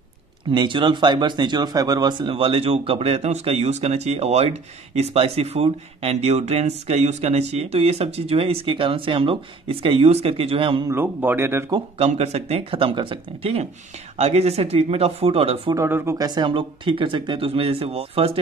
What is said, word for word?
Natural fibres natural fibre वाले जो कपड़े रहते हैं उसका यूज करना चाहिए। Avoid spicy food and deodorants का यूज करना चाहिए। तो ये सब चीज जो है इसके कारण से हम लोग इसका यूज करके जो है हम लोग बॉडी ऑर्डर को कम कर सकते हैं, खत्म कर सकते हैं। ठीक है, आगे जैसे treatment of food order, food order को कैसे हम लोग ठीक कर सकते हैं, तो उसमें जैसे फर्स्ट